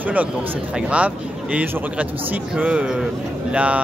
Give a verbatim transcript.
donc c'est très grave. Et je regrette aussi que la